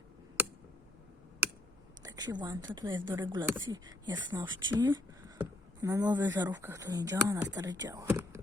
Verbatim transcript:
Tak się włącza, tutaj jest do regulacji jasności. Na nowych żarówkach to nie działa, na starych działa.